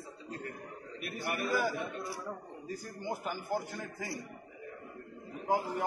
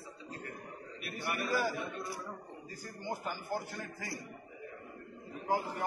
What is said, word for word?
This is, a, this is most unfortunate thing because we